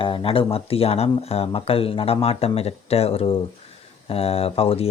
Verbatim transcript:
நடு மத்தியானம் மக்கள் நடமாட்டமற்ற ஒரு பகுதி